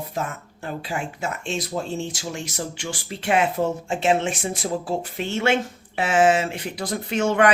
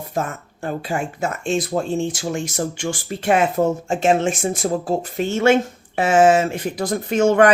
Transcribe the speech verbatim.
that. Okay, that is what you need to release. So just be careful. Again, listen to a gut feeling. Um, if it doesn't feel right,